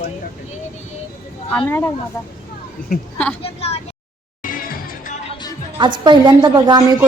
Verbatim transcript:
आज पहिल्यांदा बघा आम्ही